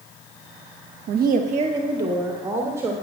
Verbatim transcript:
When he appeared in the door, all the children